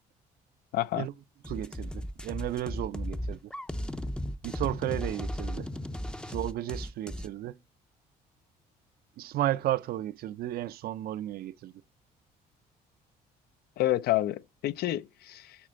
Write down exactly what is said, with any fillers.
Aha. Elon'u getirdi. Emre Belezoğlu'nu getirdi. Vitor Pereira'yı getirdi. Jorge Jesus'u getirdi. İsmail Kartal'ı getirdi. En son Mourinho'yu getirdi. Evet abi. Peki